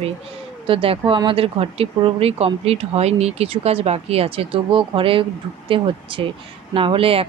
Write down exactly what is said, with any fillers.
তো দেখো আমাদের ঘরটি পুরোপুরি কমপ্লিট হয়নি, কিছু কাজ বাকি আছে, তবুও ঘরে ঢুকতে হচ্ছে, না হলে